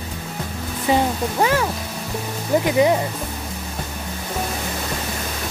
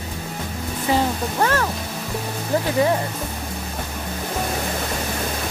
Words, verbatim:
So, but wow, look at this.